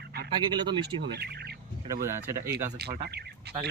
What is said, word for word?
আর পাকে গেলে তো মিষ্টি হবে, এটা বোঝা যাচ্ছে। এটা এই গাছের ফলটা